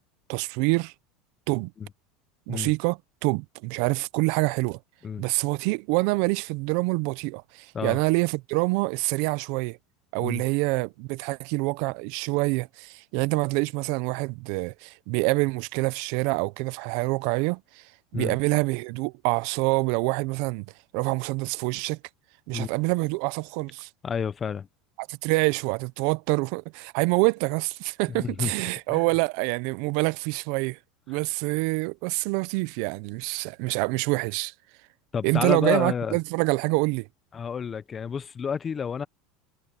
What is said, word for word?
تصوير توب، مم. موسيقى توب، مش عارف، كل حاجة حلوة. مم. بس بطيء، وانا ماليش في الدراما البطيئة. يعني اه. انا ليا في الدراما السريعة شوية، او اللي مم. هي بتحكي الواقع شوية. يعني انت ما تلاقيش مثلا واحد آه، بيقابل مشكلة في الشارع او كده في الحياة الواقعية، مم. بيقابلها بهدوء اعصاب. لو واحد مثلا رفع مسدس في وشك، مش مم. هتقابلها بهدوء اعصاب خالص. ايوه فعلا. هتترعش وهتتوتر و... هيموتك اصلا. هو لا يعني مبالغ فيه شويه، بس بس لطيف يعني، مش مش مش وحش. طب انت تعالى لو جاي معاك بقى، تتفرج على حاجه قول لي. هقول لك يعني، بص دلوقتي لو انا